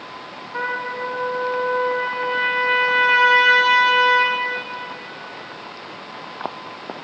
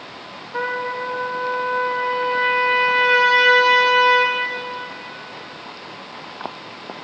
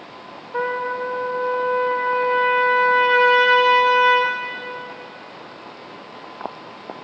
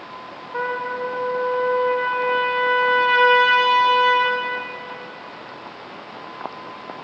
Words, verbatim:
(no speech)